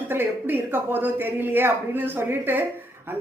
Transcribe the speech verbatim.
எப்படி இருக்க போதோ தெரியலையே அப்படின்னு சொல்லிட்டு